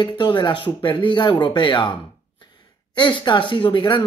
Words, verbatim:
de la Superliga Europea. Esta ha sido mi gran